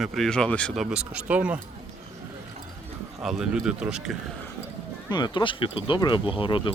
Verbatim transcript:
Ми приїжджали сюди безкоштовно, але люди трошки, ну не трошки, то добре облагородили.